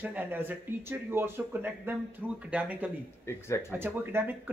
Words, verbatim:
and as a teacher you also connect them through academically. Exactly. अच्छा वो academic